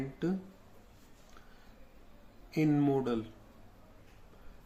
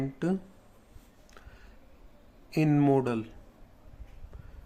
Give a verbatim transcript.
in modal.